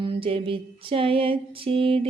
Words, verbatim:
ജപിച്ചയച്ചിടി